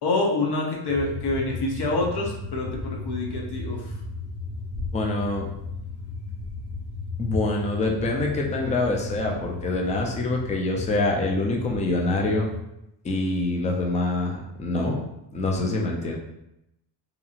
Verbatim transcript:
O una que, te, que beneficie a otros, pero te perjudique a ti. Uf. Bueno, bueno, depende qué tan grave sea, porque de nada sirve que yo sea el único millonario y los demás no. No sé si me entienden.